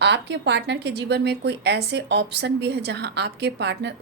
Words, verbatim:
आपके पार्टनर के जीवन में कोई ऐसे ऑप्शन भी है जहां आपके पार्टनर